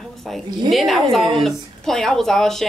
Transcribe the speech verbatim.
I was like, yes. Then I was all on the plane. I was all ashamed.